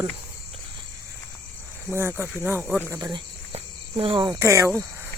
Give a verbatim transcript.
เมื่อก็พี่น้องอ้นกับบันนี้เมื่อห้องแถว